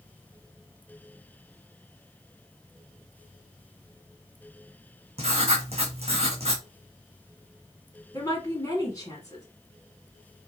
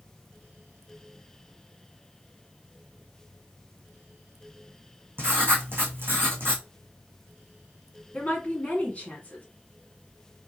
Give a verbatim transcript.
There might be many chances.